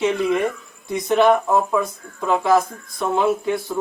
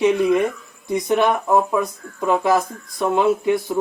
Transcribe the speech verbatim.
के लिए तीसरा अप्रकाशित समंक के